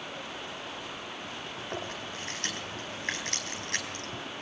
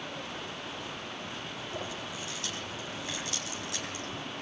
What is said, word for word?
(no speech)